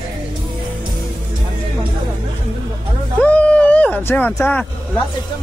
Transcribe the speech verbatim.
harusnya manca.